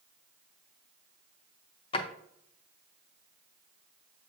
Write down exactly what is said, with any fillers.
(no speech)